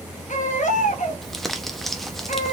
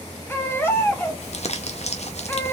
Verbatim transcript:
(no speech)